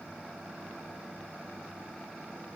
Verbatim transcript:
(no speech)